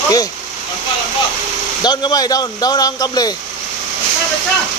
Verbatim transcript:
Okay. Down kamay, down. Down ang kable.